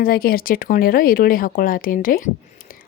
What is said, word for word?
ಅದಾಗಿ ಹೆಚ್ಚಿಟ್ಕೊಂಡಿರೋ ಈರುಳ್ಳಿ ಹಾಕ್ಕೊಳತ್ತೀನಿ ರೀ.